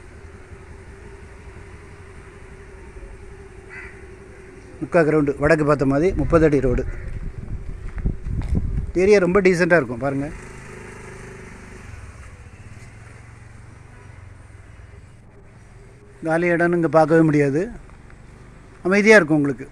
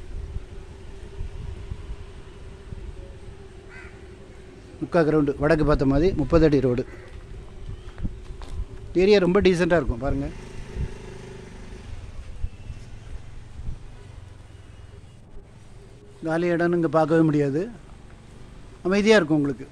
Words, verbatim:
முக்கால் கிரவுண்டு வடக்கு பார்த்த மாதிரி முப்பது அடி ரோடு. ஏரியா ரொம்ப டீசெண்டாக இருக்கும் பாருங்கள். காலி இடம்னு இங்கே பார்க்கவே முடியாது, அமைதியாக இருக்கும் உங்களுக்கு.